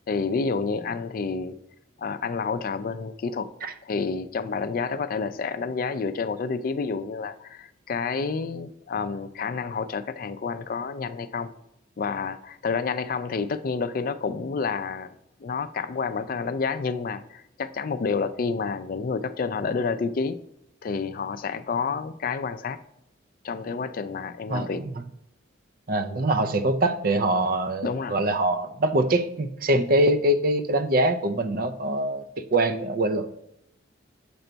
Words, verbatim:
Thì ví dụ như anh thì, ờ, anh là hỗ trợ bên kỹ thuật, thì trong bài đánh giá đó có thể là sẽ đánh giá dựa trên một số tiêu chí, ví dụ như là cái, ờm, khả năng hỗ trợ khách hàng của anh có nhanh hay không. Và thực ra nhanh hay không thì tất nhiên đôi khi nó cũng là nó cảm quan bản thân anh đánh giá, nhưng mà chắc chắn một điều là khi mà những người cấp trên họ đã đưa ra tiêu chí thì họ sẽ có cái quan sát trong cái quá trình mà em làm việc. À, tức là họ sẽ có cách để họ Đúng rồi. gọi là họ double check xem cái cái cái, cái đánh giá của mình nó có trực quan quên luôn.